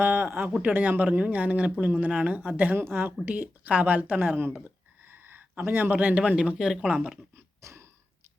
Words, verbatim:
ആ കുട്ടിയോട് ഞാൻ പറഞ്ഞു ഞാനിങ്ങനെ പുളിങ്കുന്നനാണ്, അദ്ദേഹം ആ കുട്ടി കാവാലത്താണ് ഇറങ്ങേണ്ടത്. അപ്പം ഞാൻ പറഞ്ഞു എൻ്റെ വണ്ടിമ കയറിക്കൊള്ളാൻ പറഞ്ഞു.